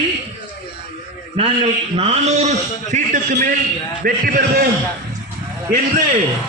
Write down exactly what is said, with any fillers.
நாங்கள் நானூறு சீட்டுக்கு மேல் வெற்றி பெறுவோம் என்று